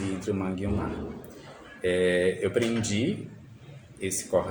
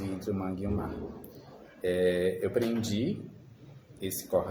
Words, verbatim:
do Mangyumá. É, eu prendi esse,